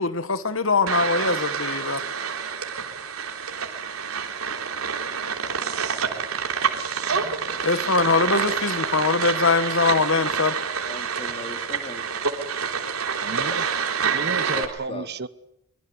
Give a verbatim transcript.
بود میخواستم یه راهنمایی ازت بگیرم. اسم من حالا بذار چیز میکنم، حالا بهت زنگ میزنم، حالا امشب خاموش شد.